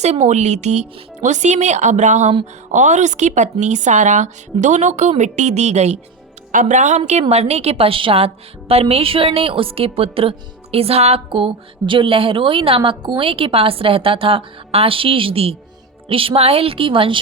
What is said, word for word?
से मोल ली थी, उसी में अब्राहम और उसकी पत्नी सारा दोनों को मिट्टी दी गई। अब्राहम के मरने के पश्चात परमेश्वर ने उसके पुत्र इसहाक को, जो लहरोई नामक कुएं के पास रहता था, आशीष दी। इश्माएल की वंश